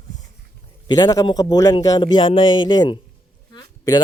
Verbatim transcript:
Pila na ka mo kabulan ka nabiyanay, Lin?